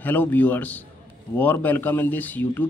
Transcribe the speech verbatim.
Hello viewers, warm welcome in this YouTube